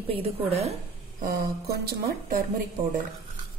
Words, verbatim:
இப்போ இது கூட கொஞ்சமா டர்மரிக் பவுடர்